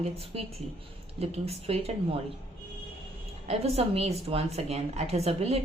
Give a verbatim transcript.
it sweetly, looking straight at Maury. I was amazed once again at his ability